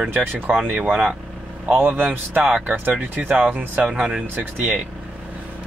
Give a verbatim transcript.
injection quantity and whatnot. All of them stock are thirty-two thousand seven hundred sixty-eight.